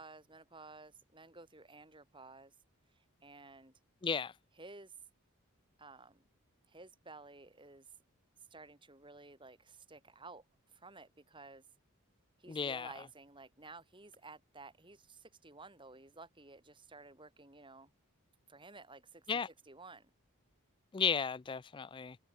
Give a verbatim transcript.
menopause, men go through andropause, and Yeah. his um his belly is starting to really like stick out from it because he's Yeah. realizing like now he's at that he's sixty-one though. He's lucky it just started working, you know, for him at like sixty, Yeah. sixty-one. Yeah, definitely.